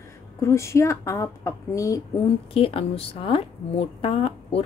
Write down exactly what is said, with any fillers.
crochet आप अपनी ऊन के अनुसार मोटा और